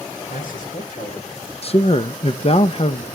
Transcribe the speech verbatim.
Sir, if thou have